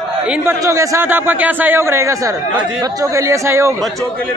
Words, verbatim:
इन बच्चों के साथ आपका क्या सहयोग रहेगा सर? बच्चों के लिए सहयोग, बच्चों के लिए